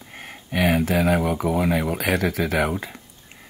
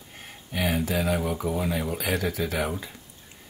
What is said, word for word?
And then I will go and I will edit it out.